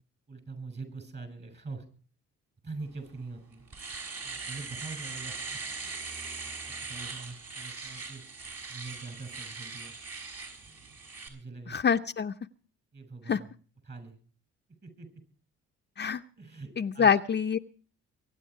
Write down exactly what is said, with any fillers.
उल्टा मुझे गुस्सा आने लगा और पता नहीं क्यों नहीं होती। मुझे बहुत ज़्यादा लगता है, लगता है कि हमने ज़्यादा सच बोल दिया। मुझे लगा अच्छा। हे भगवान उठा ले। आज एग्ज़ैक्टली ये